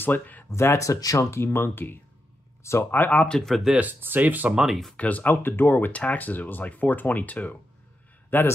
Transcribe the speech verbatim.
bracelet, that's a chunky monkey. So I opted for this, save some money, because out the door with taxes, it was like four twenty-two. That is